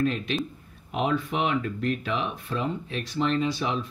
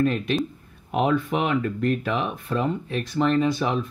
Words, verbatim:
eliminating alpha and beta from x minus alpha